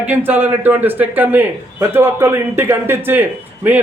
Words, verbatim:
తగ్గించాలనేటువంటి స్టిక్కర్ని ప్రతి ఒక్కరు ఇంటికి అంటించి మీ